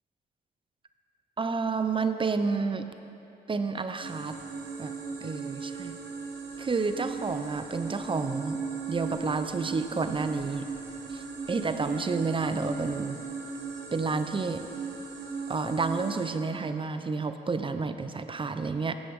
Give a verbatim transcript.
เอ่อมันเป็น เป็นอะลาคาร์ทแบบเออใช่ คือเจ้าของอ่ะเป็นเจ้าของเดียวกับร้านซูชิก่อนหน้านี้เอ้แต่จำชื่อไม่ได้แต่ว่าเป็นเป็นร้านที่เอ่อดังเรื่องซูชิในไทยมากทีนี้เขาก็เปิดร้านใหม่เป็นสายพานอะไรเงี้ย